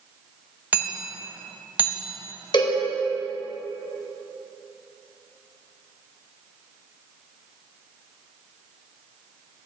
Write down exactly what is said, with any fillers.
(no speech)